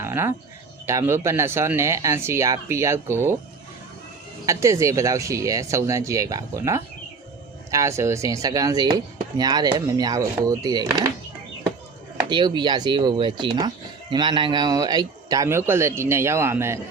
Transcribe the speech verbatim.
နော်ဒါမျိုး Panasonic N C R P L ကိုအသစ်ဈေးဘယ်လောက်ရှိရဲစုံစမ်းကြည့်လိုက်ပါကိုနော်အဲဆိုရင်စကန်ဈေးများတယ်မများဘူးကိုသိတယ်နော်တရုတ်ပြည်ရဈေးကိုပဲကြည့်နော်မြန်မာနိုင်ငံကိုအဲ့ဒါမျိုး quality နဲ့ရောက်ရမယ်